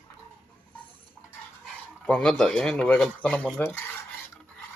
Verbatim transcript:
పొంగద్దా? ఏ నువ్వే కలుపుతున్నావు ముందే?